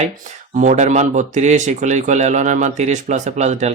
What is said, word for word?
মোডের মান বত্রিশ ইকুয়াল ইকুয়াল এল ওয়ান এর মান তিরিশ প্লাস এ প্লাস ডেল্টা